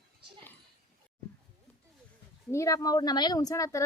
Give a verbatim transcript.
ನೀರ್ ಹಾಕಿ ಮಾಡ್ಬಿಟ್ಟು ನಮ್ಮ ಮನೇಲಿ ಹುಣ್ಸೆಹಣ್ಣು